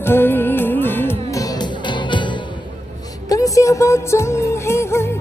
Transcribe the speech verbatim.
去，今宵不准唏噓。